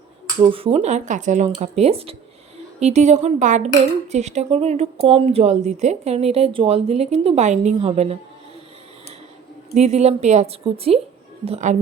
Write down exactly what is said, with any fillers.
রসুন আর কাঁচা লঙ্কা পেস্ট। এটি যখন বাটবেন চেষ্টা করবেন একটু কম জল দিতে, কারণ এটা জল দিলে কিন্তু বাইন্ডিং হবে না। দিয়ে দিলাম পেঁয়াজ কুচি আর